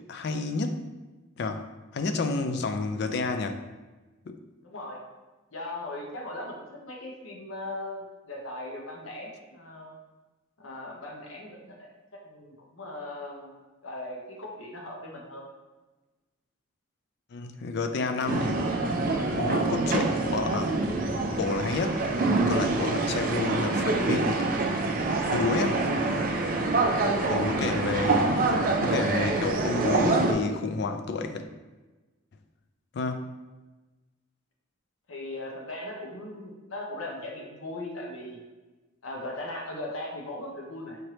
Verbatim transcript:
Hay nhất à, hay nhất trong dòng giê tê a nhỉ? Đúng rồi, do hồi chắc hồi đó mình cũng thích mấy cái phim ờ, đề tài băng đảng, ờ, ờ, băng đảng rồi tính hình á, chắc cũng ờ, gọi là cái cốt truyện nó hợp với mình hơn. Ừ, giê tê a năm thì cốt truyện của cổ là hay nhất, còn lại của Trevor là phải cuối ấy. Cổ kể về kể về kiểu vì khủng hoảng tuổi ấy. Đúng không? Thì ờ, thật ra nó cũng nó cũng là một trải nghiệm vui, tại vì uh, giê tê a giê tê a mười bốn nó phải vui mà.